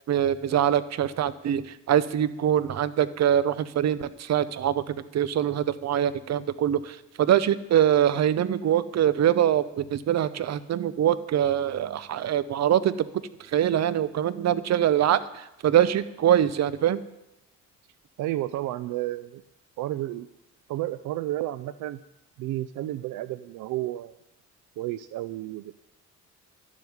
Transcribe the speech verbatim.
مزالك شاشة عندي، عايز تجيب جون، عندك آه، روح الفريق انك تساعد صحابك انك توصلوا لهدف معين، الكلام ده كله. فده شيء آه، هينمي جواك الرياضة، بالنسبة لها هتش- هتنمي جواك آه، ح- آه، مهارات انت ما كنتش متخيلها يعني، وكمان انها بتشغل العقل، فده شيء كويس يعني، فاهم؟ ايوه طبعا. ده حوار ال- حوار حوار الرياضه عامه بيخلي البني ادم ان هو كويس قوي،